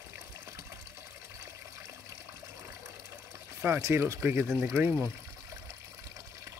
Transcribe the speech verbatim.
In fact, he looks bigger than the green one.